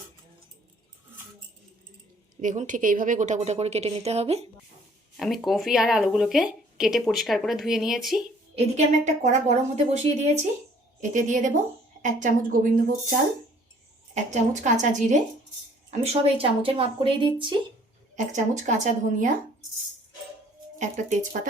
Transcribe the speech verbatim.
দেখুন ঠিক এইভাবে গোটা গোটা করে কেটে নিতে হবে। আমি কফি আর আলুগুলোকে কেটে পরিষ্কার করে ধুয়ে নিয়েছি। এদিকে আমি একটা কড়া গরম হতে বসিয়ে দিয়েছি। এতে দিয়ে দেব এক চামচ গোবিন্দভোগ চাল, এক চামচ কাঁচা জিরে, আমি সব এই চামচের মাপ করেই দিচ্ছি, এক চামচ কাঁচা ধনিয়া, একটা তেজপাতা,